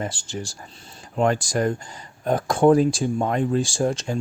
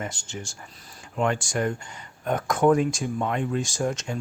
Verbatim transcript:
messages. Right, so according to my research and